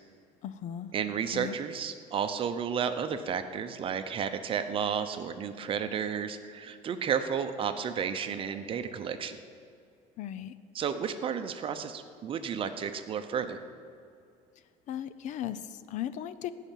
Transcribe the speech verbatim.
Uh-huh. And researchers also rule out other factors like habitat loss or new predators through careful observation and data collection. Right. So, which part of this process would you like to explore further? Uh, yes, I'd like to